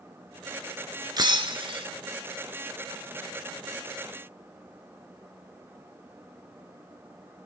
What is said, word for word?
(no speech)